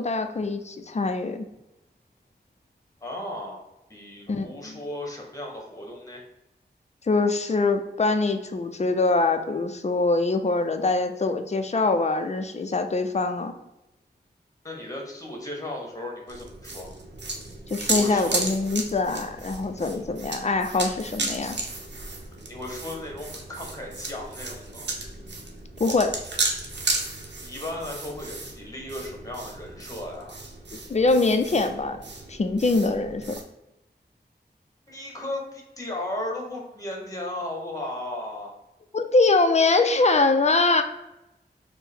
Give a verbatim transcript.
大家可以一起参与。啊，比如嗯，说什么样的活动呢？就是班里组织的啊，比如说一会儿的大家自我介绍啊，认识一下对方啊，那你在自我介绍的时候，你会怎么说？就说一下我的名字啊，然后怎么怎么样，爱好是什么呀？你会说的那种很慷慨激昂那种吗？不会，你一般来说会给自己立一个什么样的人设呀？比较腼腆吧，平静的人设。你可一点儿都不腼腆好不好？我挺腼腆啊。